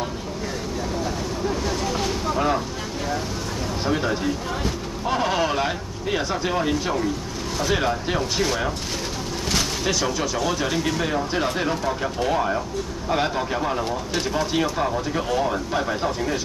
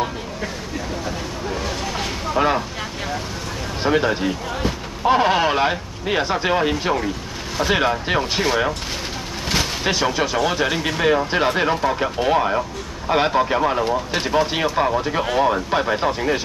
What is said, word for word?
好啦，什么代志？哦，来，你也送这我欣赏你。啊，这来，这用抢的哦。这上足上好食，恁紧买哦。这内底拢包夹蚵仔的哦。啊，来包夹仔两碗，这一包只要百五，这叫蚵仔饭，拜拜到前内。